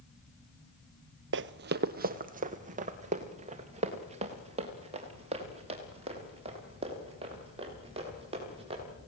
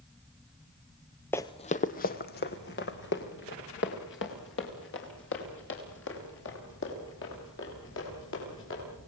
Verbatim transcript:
(no speech)